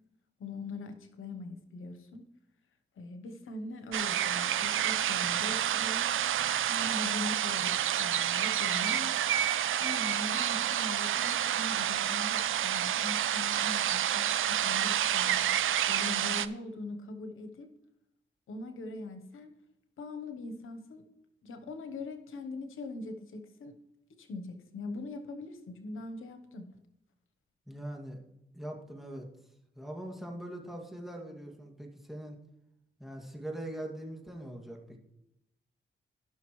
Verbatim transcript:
Onu onlara açıklayamayız biliyorsun. Ee, biz seninle öyle olduğunu kabul edip ona göre, yani sen bağımlı bir insansın ya, ona göre kendini challenge edeceksin, içmeyeceksin. Ya bunu yapabilirsin çünkü daha önce yaptın. Yani yaptım evet. Ama sen böyle tavsiyeler veriyorsun. Peki senin yani sigaraya geldiğimizde ne olacak? Bir